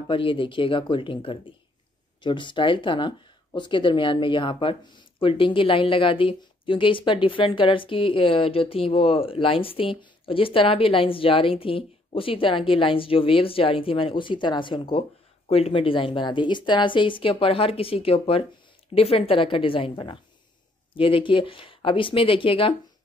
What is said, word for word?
पर ये देखिएगा क्विल्टिंग कर दी, जो स्टाइल था ना उसके दरमियान में यहाँ पर क्विल्टिंग की लाइन लगा दी, क्योंकि इस पर डिफरेंट कलर्स की जो थी वो लाइंस थी, और जिस तरह भी लाइंस जा रही थी उसी तरह की लाइंस जो वेव्स जा रही थी मैंने उसी तरह से उनको क्विल्ट में डिज़ाइन बना दी। इस तरह से इसके ऊपर हर किसी के ऊपर डिफरेंट तरह का डिज़ाइन बना। ये देखिए अब इसमें देखिएगा